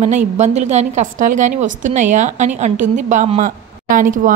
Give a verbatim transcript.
మన ఇబ్బందులు కానీ కష్టాలు కానీ వస్తున్నాయా అని అంటుంది బామ్మ. దానికి